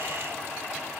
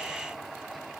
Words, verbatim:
(no speech)